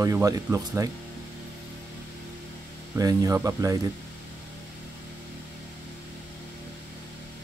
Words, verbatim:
show you what it looks like when you have applied it.